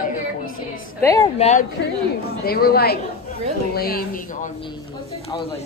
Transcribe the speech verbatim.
They are mad creeps. They were like blaming on me. I was like,